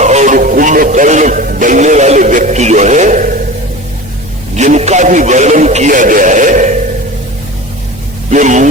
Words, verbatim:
और कुंभकर्ण बनने वाले व्यक्ति जो है, जिनका भी वर्णन किया गया है, वे